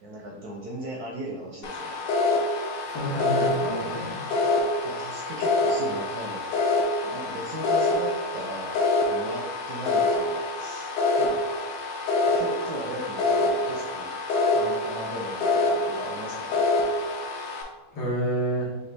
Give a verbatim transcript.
いやなんかでも全然あり得る話ですよ。そんなことでもあるのね。タスク結構すぐなくなるの。なんか別のタスクだったらもらってないのかな。今日今日はね、タスクあんまりあんまりありますか？へえ。